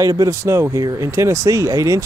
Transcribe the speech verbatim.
A bit of snow here. In Tennessee, eight inches.